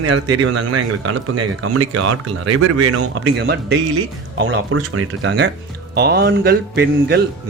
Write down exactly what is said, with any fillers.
யாரும் தேடி வந்தாங்கன்னா எங்களுக்கு அனுப்புங்க, எங்கள் கம்பெனிக்கு ஆட்கள் நிறைய பேர் வேணும் அப்படிங்கிற மாதிரி டெய்லி அவங்கள அப்ரோச் பண்ணிகிட்ருக்காங்க. ஆண்கள் பெண்கள்